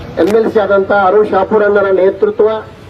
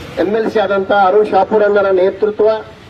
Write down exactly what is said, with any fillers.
MLC ಆದಂತಹ ಅರುಣ್ ಶಾಪೂರ್ ಅವರ ನೇತೃತ್ವ